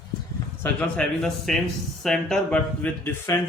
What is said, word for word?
circles having the same center but with different